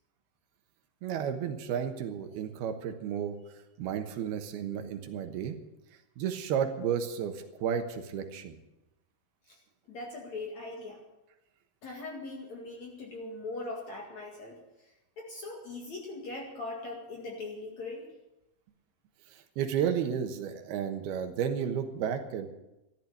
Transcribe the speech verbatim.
Yeah, I've been trying to incorporate more mindfulness in my, into my day, just short bursts of quiet reflection. That's a great idea. I have been meaning to do more of that myself. It's so easy to get caught up in the daily grind. It really is. And uh, then you look back at